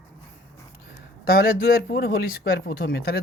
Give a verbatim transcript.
তাহলে দুইয়ের পুর হোল স্কোয়ার প্রথমে, তাহলে